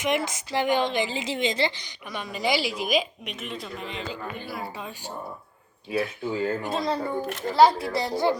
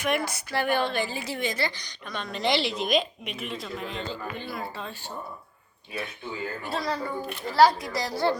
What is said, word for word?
Friends, ನಾವಿವಾಗ ಎಲ್ಲಿದ್ದೀವಿ ಅಂದರೆ ನಮ್ಮ ಮನೆಯಲ್ಲಿದ್ದೀವಿ, ಬೆಂಗಳೂರು ಮನೆಯಲ್ಲಿ. ಇವೆಲ್ಲ ನನ್ನ ಟಾಯ್ಸು. ಇದು ನಾನು ಎಲ್ಲ ಹಾಕಿದ್ದೆ ಅಂದರೆ